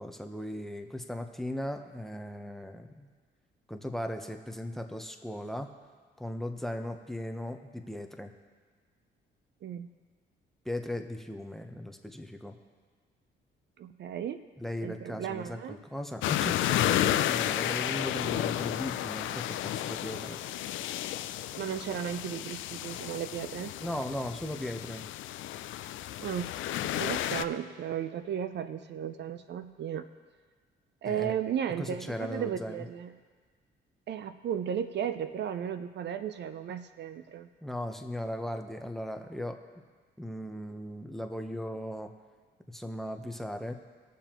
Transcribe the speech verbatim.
Cosa lui questa mattina, eh, a quanto pare, si è presentato a scuola con lo zaino pieno di pietre, Mm, pietre di fiume nello specifico. ok. Lei E il per caso ne problema sa è? qualcosa? Non c'è problema, eh, uno delle vittime ha fatto queste pietre. Ma non c'erano anche libri scritti insieme alle pietre? No, no, solo pietre. Ah, ok, te l'ho aiutato io a fargli insieme lo zaino stamattina. E E, e cosa niente, che c'era cosa nello devo zaino? dirle? Eh, appunto, le pietre, però almeno due quaderni ce le avevo messi dentro. No, signora, guardi, allora io mm, la voglio insomma avvisare.